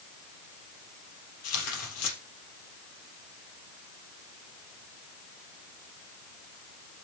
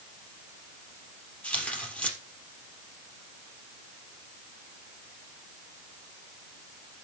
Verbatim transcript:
(no speech)